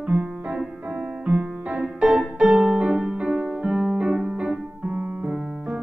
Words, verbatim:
(no speech)